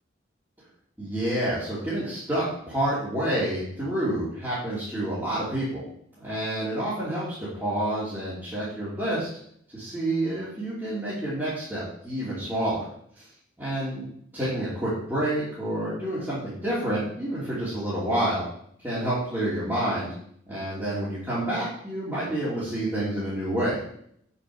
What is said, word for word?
Yeah, so getting stuck part way through happens to a lot of people. And it often helps to pause and check your list to see if you can make your next step even smaller. And taking a quick break or doing something different, even for just a little while, can help clear your mind. And then when you come back, you might be able to see things in a new way.